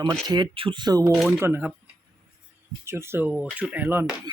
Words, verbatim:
เรามาเทสชุดเซอร์โวก่อนนะครับชุดเซอร์โวชุดไอรอน